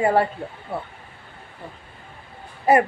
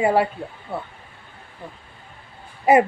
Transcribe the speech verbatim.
I like it. Oh. Oh. Eh,